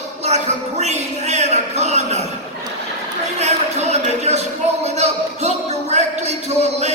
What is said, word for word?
like a green anaconda. Green anaconda just rolling up, hooked directly to a leg.